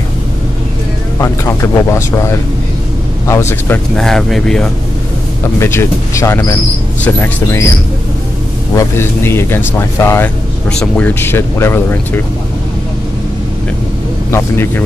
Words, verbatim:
uncomfortable bus ride. I was expecting to have maybe a, a midget Chinaman sit next to me and rub his knee against my thigh or some weird shit, whatever they're into. And nothing you can